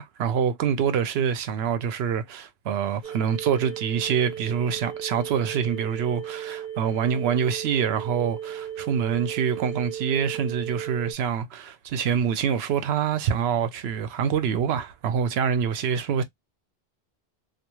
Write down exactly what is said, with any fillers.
然后更多的是想要就是呃，可能做自己一些，比如想想要做的事情，比如就呃玩玩游戏，然后出门去逛逛街，甚至就是像之前母亲有说她想要去韩国旅游吧，然后家人有些说